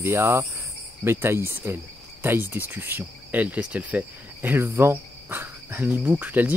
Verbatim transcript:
V A, mais Thaïs, elle, Thaïs Discussion, elle, qu'est-ce qu'elle fait? Elle vend un e-book, je te le dis.